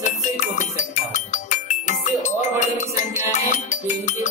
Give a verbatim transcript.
सबसे छोटी संख्या होगी। इससे और बड़ी की संख्या है तो इनके